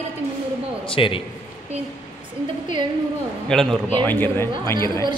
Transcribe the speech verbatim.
ஆயிரத்தி முந்நூறுபா வரும். சரி, இந்த புக்கு எழுநூறுபா வரும். எழுநூறுபா வாங்கிடுறேன் வாங்கிடுறேன்